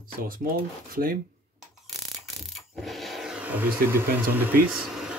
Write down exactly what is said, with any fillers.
So small flame, obviously it depends on the piece.